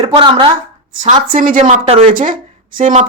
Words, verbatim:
এরপর আমরা সাত সেমি যে মাপটা রয়েছে সেই মাপ